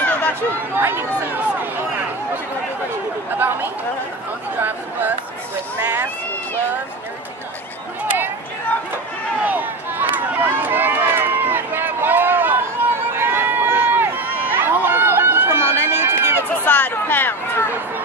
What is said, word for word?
What about you? I need to see you. What you gonna do about you? About me? Uh-huh. I'm gonna drive the bus with masks, with gloves, and everything else. Come on, they need to give it to side of pounds.